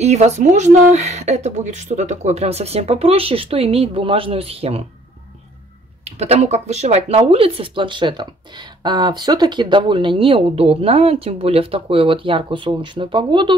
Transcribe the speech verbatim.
И, возможно, это будет что-то такое прям совсем попроще, что имеет бумажную схему. Потому как вышивать на улице с планшетом а, все-таки довольно неудобно, тем более в такую вот яркую солнечную погоду.